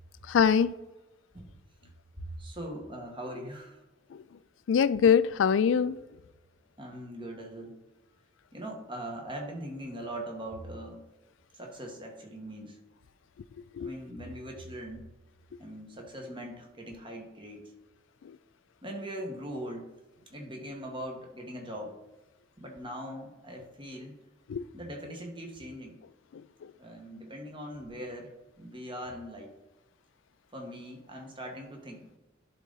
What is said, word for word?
Hi. So, uh, how are you? Yeah, good. How are you? I'm good as well. You know, uh, I have been thinking a lot about uh, success actually means. I mean, when we were children, I mean, success meant getting high grades. When we grew old, it became about getting a job. But now I feel the definition keeps changing, um, depending on where we are in life. For me, I'm starting to think